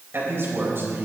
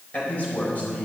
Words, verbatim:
At these words,